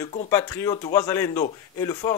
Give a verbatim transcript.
compatriotes Wazalendo et le Force